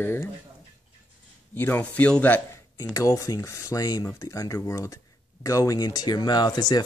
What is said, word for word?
You don't feel that engulfing flame of the underworld going into your mouth as if